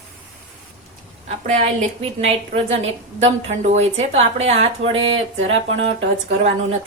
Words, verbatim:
આપણે આ liquid nitrogen એકદમ ઠંડુ હોય છે, તો આપણે હાથ વડે જરા પણ ટચ કરવાનું નથી.